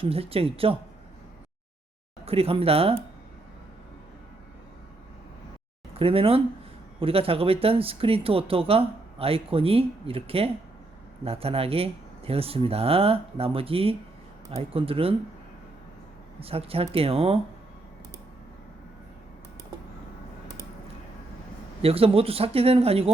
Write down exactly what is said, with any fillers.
설정 있죠? 클릭합니다. 그러면은 우리가 작업했던 스크린 투 오토가 아이콘이 이렇게 나타나게 되었습니다. 나머지 아이콘들은 삭제할게요. 여기서 모두 삭제되는 거 아니고